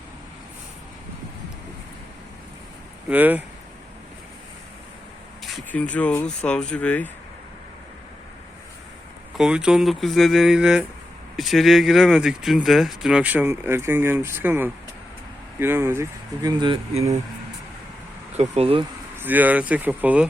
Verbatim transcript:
Ve ikinci oğlu Savcı Bey Covid on dokuz nedeniyle içeriye giremedik dün de. Dün akşam erken gelmiştik ama giremedik. Bugün de yine kapalı. Ziyarete kapalı.